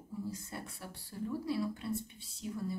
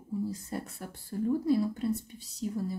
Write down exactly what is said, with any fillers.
унісекс абсолютний, ну, в принципі, всі вони